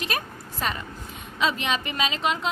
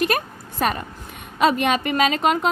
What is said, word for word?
ठीक है सारा। अब यहाँ पे मैंने कौन कौन